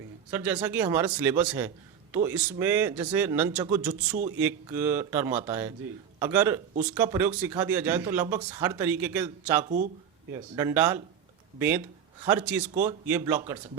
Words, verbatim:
Sir जैसा कि हमारा सिलेबस है तो इसमें जैसे ननचकू जुत्सु एक टर्म आता है जी। अगर उसका प्रयोग सिखा दिया जाए तो लगभग हर तरीके के चाकू, डंडा, बेंत, हर चीज को ये ब्लॉक कर सकते हैं।